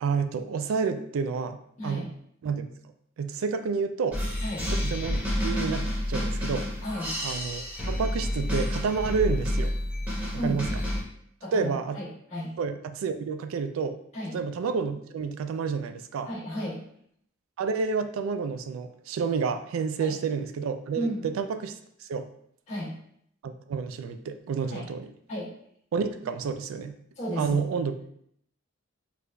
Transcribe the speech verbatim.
あ、えっと、抑えるっていうのは、あの、はい。なんて言うんですか、えっと、正確に言うと、はい。ちょっと専門的になっちゃうんですけど、はい。あの、タンパク質って固まるんですよ。わかりまうん。すか？例えば、あはい、はい。すごい熱いお湯をかけると、はい。例えば卵の白身って固まるじゃないですか。はいはい。あれは卵のその白身が変はい。性してるんですけど、あれってうん。タンパク質なんですよ。はい。あの、卵の白身ってご存知はい。の通り。はい。お肉とかもそうですよね。あの、そうです。温度